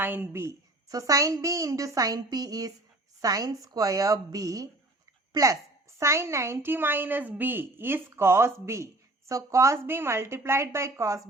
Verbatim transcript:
Sin B. So sin B into sin P is sin square B plus sin ninety minus B is cos B. So cos B multiplied by cos